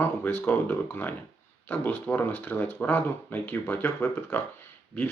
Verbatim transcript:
обов'язково до виконання. Так було створено стрілецьку раду, на якій в багатьох випадках